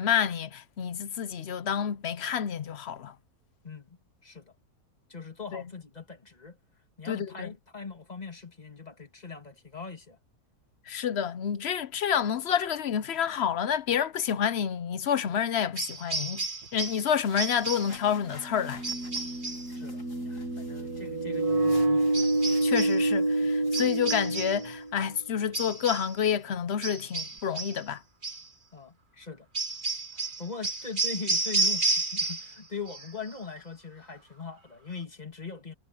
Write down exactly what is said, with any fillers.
骂你，你自己就当没看见就好了。嗯，是的，就是做好自己的本职。你要是拍对对对拍某方面视频，你就把这质量再提高一些。是的，你这这样能做到这个就已经非常好了。那别人不喜欢你，你做什么人家也不喜欢你，人你做什么人家都能挑出你的刺儿来。是的，反正这个这个也确实是，所以就感觉，哎，就是做各行各业可能都是挺不容易的吧。啊，是的。不过对对对于对于我们观众来说，其实还挺好的，因为以前只有定。